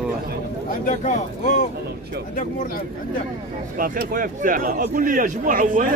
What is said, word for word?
عندك اه عندك مرعب عندك صباح الخير خويا فتاح قول لي يا جماعه هو